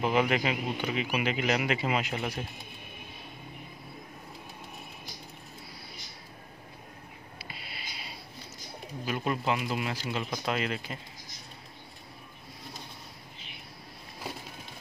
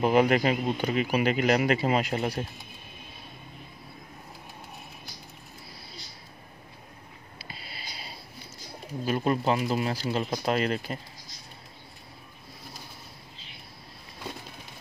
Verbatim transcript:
बगल देखें कबूतर की कुंदे की लाइन देखें माशाल्लाह से। बिल्कुल बंद दुम में सिंगल पत्ता, ये देखें।